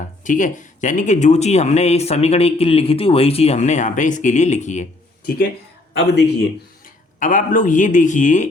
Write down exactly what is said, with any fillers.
ठीक है, यानी कि जो चीज़ हमने इस समीकरण एक के लिए लिखी थी वही चीज़ हमने यहाँ पे इसके लिए लिखी है। ठीक है, अब देखिए, अब आप लोग ये देखिए